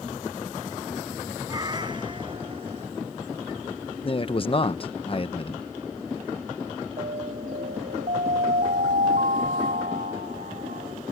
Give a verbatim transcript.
It was not, I admitted.